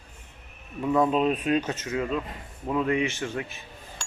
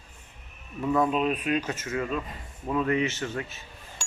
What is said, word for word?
Bundan dolayı suyu kaçırıyordu. Bunu değiştirdik.